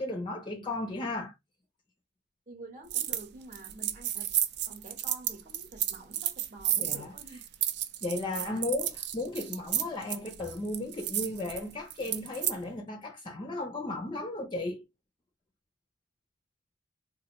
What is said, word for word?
chứ đừng nói trẻ con chị ha. Thì người lớn cũng được nhưng mà mình ăn thịt, còn trẻ con thì có thịt mỏng, có thịt bò. Dạ. Vậy là em muốn muốn thịt mỏng á, là em phải tự mua miếng thịt nguyên về em cắt cho em thấy, mà để người ta cắt sẵn nó không có mỏng lắm đâu chị.